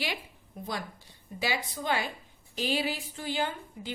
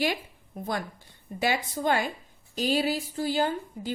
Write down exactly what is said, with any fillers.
get one. That's why a raised to m